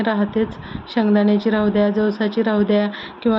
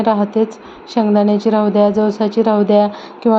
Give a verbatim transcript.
राहतेच. शेंगदाण्याची राहू द्या, जवसाची राहू द्या किंवा